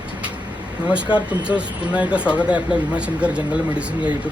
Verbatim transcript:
नमस्कार, तुमचं पुन्हा एकदा स्वागत आहे आपल्या भीमाशंकर जंगल मेडिसिन या यूट्यूब